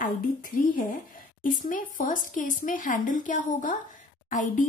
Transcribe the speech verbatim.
I D three है, इसमें first case में हैंडल क्या होगा, आई डी